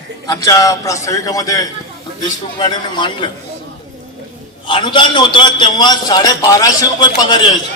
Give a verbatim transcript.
आमच्या प्रास्ताविकामध्ये देशमुख मॅडमने मांडलं, अनुदान होतं तेव्हा साडेबाराशे रुपये पगार यायचे.